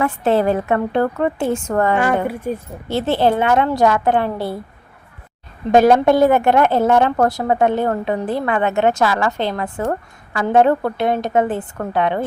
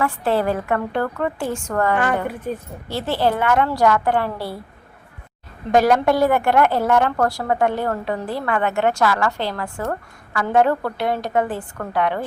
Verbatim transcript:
నమస్తే, welcome to కృతీస్ world. ఇది ఎల్లారం జాతర అండి. బెల్లంపల్లి దగ్గర ఎల్లారం పోషమ్మ తల్లి ఉంటుంది. మా దగ్గర చాలా ఫేమస్. అందరూ పుట్టి వెంట్రుకలు తీసుకుంటారు.